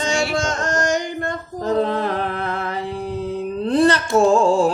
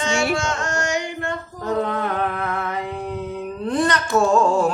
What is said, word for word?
Ay, nako. Ay, nako.